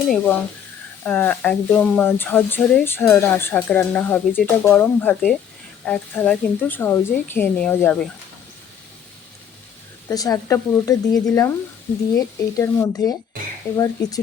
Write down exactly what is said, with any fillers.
এবং একদম ঝরঝরে শাক রান্না হবে, যেটা গরম ভাতে এক থালা কিন্তু সহজেই খেয়ে নেওয়া যাবে। তো শাকটা পুরোটা দিয়ে দিলাম, দিয়ে এইটার মধ্যে এবার কিছু